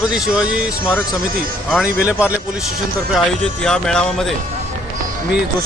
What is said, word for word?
छत्रपती शिवाजी स्मारक समिती आणि विलेपार्ले पोलीस स्टेशनतर्फे आयोजित या मेळाव्यामध्ये मी